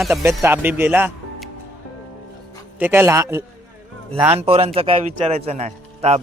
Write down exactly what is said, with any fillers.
तब्येत ताप बीप गेला ते काय लहान लहान पोरांचं काय विचारायचं नाही. ताप